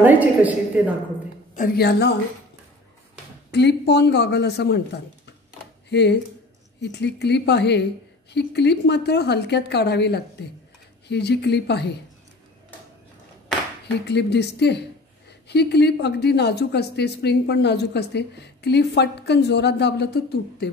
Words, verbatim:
काढायची कशी ते दाखवते. तर याला क्लिप ऑन गॉगल असं म्हणतात. हे इथली क्लिप आहे, ही क्लिप मात्र हलक्यात काढावी लागते. ही जी क्लिप आहे, ही क्लिप दिसते, ही क्लिप अगदी नाजूक असते, स्प्रिंग पण नाजूक असते. क्लिप फटकन जोरात दाबलं तर तुटते.